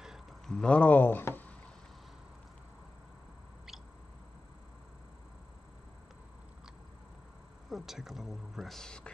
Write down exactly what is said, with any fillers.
Not all. I'll take a little risk.